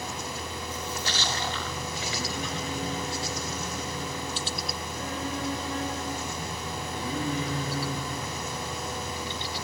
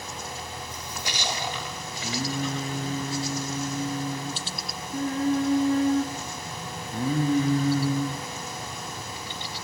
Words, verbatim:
(no speech)